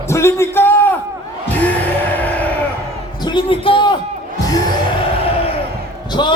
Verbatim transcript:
들립니까? 예! 들립니까? 예! 저